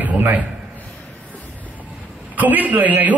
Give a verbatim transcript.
hôm nay. Không ít người ngày hôm